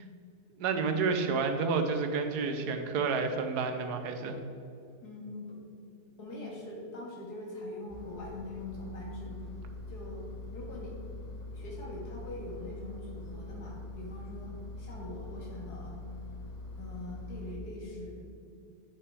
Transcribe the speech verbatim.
那你们就是写完之后就是根据选科来分班的吗？还是？嗯，不，我们也是，当时就是采用国外的那种总班制，就如果你学校里它会有那种组合的嘛，比方说像我，我选了呃地理历史，